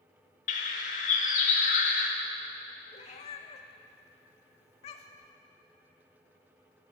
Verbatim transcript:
(no speech)